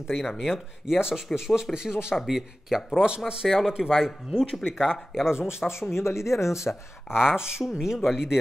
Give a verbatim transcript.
treinamento e essas pessoas precisam saber que a próxima célula que vai multiplicar, elas vão estar assumindo a liderança, assumindo a liderança.